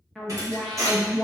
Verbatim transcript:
(no speech)